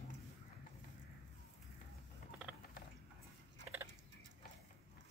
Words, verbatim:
(no speech)